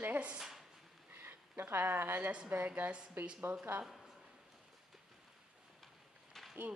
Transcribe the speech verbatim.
Les, naka Las Vegas baseball cap.